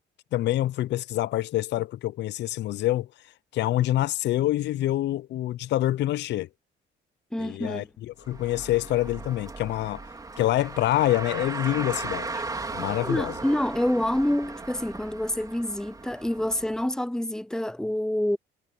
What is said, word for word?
que também eu fui pesquisar a parte da história porque eu conheci esse museu, que é onde nasceu e viveu o ditador Pinochet. E Uhum. aí eu fui conhecer a história dele também, que é uma, que lá é praia, né? É linda a cidade, Não, maravilhosa. não, eu amo, tipo assim, quando você visita e você não só visita o